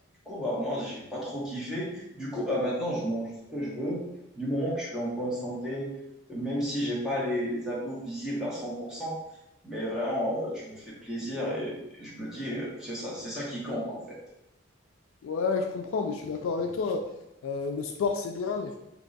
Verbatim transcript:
Oh, bah, moi, j'ai pas trop kiffé. Du coup, bah, maintenant, je mange ce que je veux. Du moment que je suis en bonne santé, même si j'ai pas les, les abdos visibles à cent pour cent, mais vraiment, euh, je me fais plaisir et, et je me dis, euh, c'est ça, c'est ça qui compte, en fait. Ouais, je comprends, mais je suis d'accord avec toi. Euh, le sport, c'est bien,